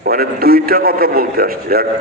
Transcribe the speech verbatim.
মানে দুইটা কথা বলতে আসছে।